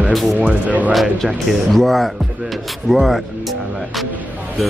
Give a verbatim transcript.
Everyone wanted the riot jacket. Right. The vest, right. And like the